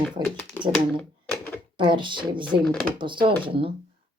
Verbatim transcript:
Хоч це мене перший взимку посаджено,